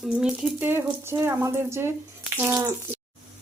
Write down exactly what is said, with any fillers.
মেথিতে হচ্ছে আমাদের যে